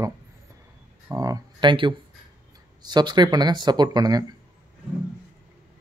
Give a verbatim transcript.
Thank you. Subscribe பண்ணுங்கள், support பண்ணுங்கள்.